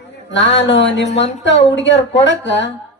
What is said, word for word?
ನಾನು ನಿಮ್ಮಂತ ಹುಡುಗಿಯರ್ ಕೊಡಕ